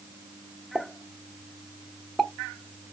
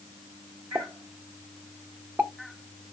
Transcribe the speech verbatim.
(no speech)